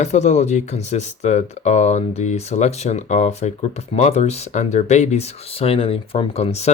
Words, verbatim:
Methodology consisted on the selection of a group of mothers and their babies who sign an informed consent